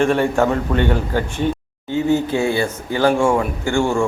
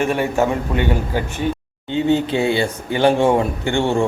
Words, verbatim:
விடுதலை தமிழ் புலிகள் கட்சி T V K S Elangovan திருவுருவ